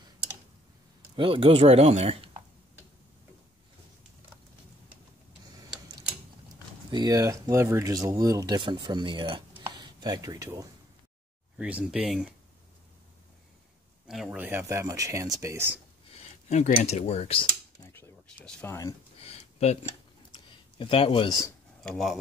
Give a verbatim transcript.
Well, it goes right on there. The uh, leverage is a little different from the uh, factory tool. Reason being, I don't really have that much hand space. Now granted it works, actually works just fine, but if that was a lot